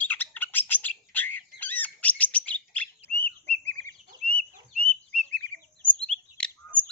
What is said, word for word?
(no speech)